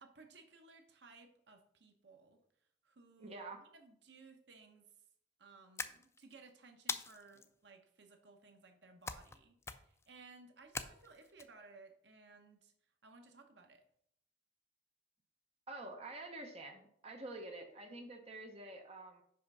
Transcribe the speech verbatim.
a particular type of people who yeah. kind of do things um, to get attention for like physical things like their body. And I just feel iffy about it, and I want to talk about it. Oh, I understand. I totally get it. I think that there's a um